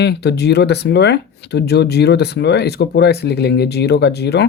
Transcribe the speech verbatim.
तो जीरो दशमलव है, तो जो जीरो दशमलव है इसको पूरा ऐसे लिख लेंगे, जीरो का जीरो